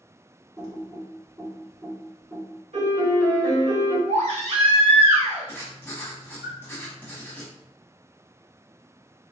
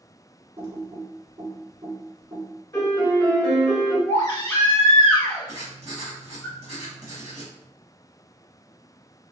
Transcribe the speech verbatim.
(no speech)